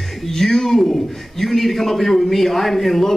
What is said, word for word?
You, you need to come up here with me. I'm in love.